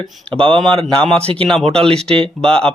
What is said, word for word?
বাবা মার নাম আছে কিনা ভোটার লিস্টে বা